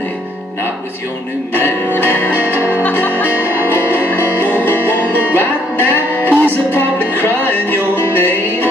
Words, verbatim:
Not with your new man. Right now, he's probably crying your name.